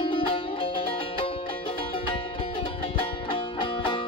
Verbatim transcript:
(no speech)